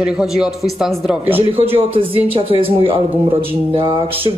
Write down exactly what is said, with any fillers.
Jeżeli chodzi o twój stan zdrowia. Jeżeli chodzi o te zdjęcia, to jest mój album rodzinny, a krzywda